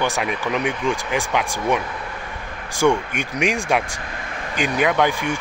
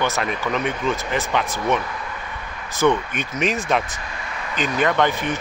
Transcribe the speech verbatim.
us an economic growth, experts warn. So it means that in nearby future,